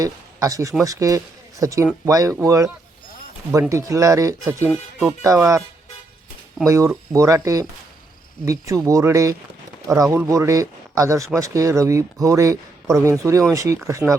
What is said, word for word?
Ashish Maske, Sachin Wayval, Bunty Khillare, Sachin तोट्टावार, मयूर Borate, बिच्चू बोर्डे, Rahul बोर्डे, आदर्श Maske, Ravi भोरे, Praveen Suryavanshi, Krishna